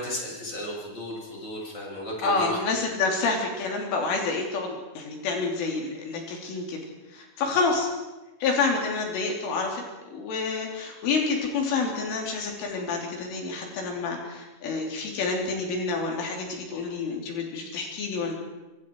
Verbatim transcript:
تسأل، تسأل وفضول، فضول، فالموضوع كان إيه. آه، الناس ذات نفسها في الكلام بقى وعايزة إيه تقعد يعني تعمل زي ال اللكاكين كده، فخلاص هي فهمت إن أنا اتضايقت وعرفت و ويمكن تكون فهمت إن أنا مش عايزة أتكلم بعد كده تاني، حتى لمّا آآ في كلام تاني بيننا والّا حاجة تيجي تقول لي أنتِ بت مش بتحكي لي والّا